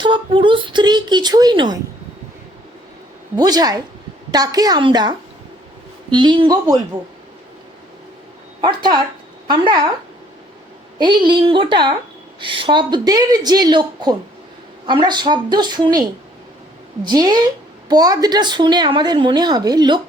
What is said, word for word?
অথবা পুরুষ স্ত্রী কিছুই নয়, বোঝায় তাকে আমরা লিঙ্গ বলবো। অর্থাৎ আমরা এই লিঙ্গটা শব্দের যে লক্ষণ, আমরা শব্দ শুনে যে পদটা শুনে আমাদের মনে হবে লোক